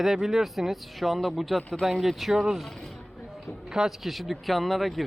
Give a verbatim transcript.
edebilirsiniz. Şu anda bu caddeden geçiyoruz. Kaç kişi dükkanlara girdi.